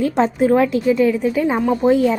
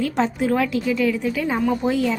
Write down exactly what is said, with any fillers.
பத்து ரூபா டிக்கெட் எடுத்துகிட்டு நம்ம போய்